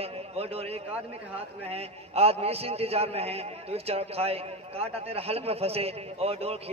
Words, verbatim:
वो डोर एक आदमी के हाथ में है, आदमी इस इंतजार में है तो एक चरख खाए, काटा तेरा हल्क में फंसे और डोर